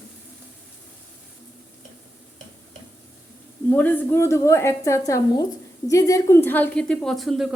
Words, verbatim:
মরিচ গুঁড়ো দেবো এক চা চামচ, যে যেরকম ঝাল খেতে পছন্দ